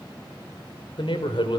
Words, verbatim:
The neighborhood was